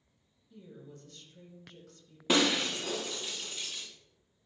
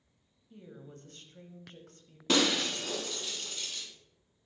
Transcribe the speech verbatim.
Here was a strange experience.